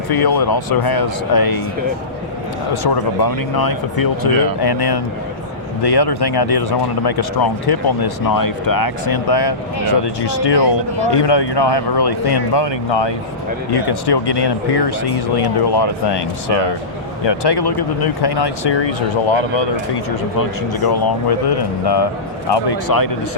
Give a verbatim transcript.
feel. It also has a, a sort of a boning knife feel to yeah. it. And then the other thing I did is I wanted to make a strong tip on this knife to accent that, yeah. so that you still, even though you don't have a really thin boning knife, you can still get in and pierce easily and do a lot of things. So. Yeah. Yeah, take a look at the new K-Knight series. There's a lot of other features and functions that go along with it, and uh, I'll be excited to see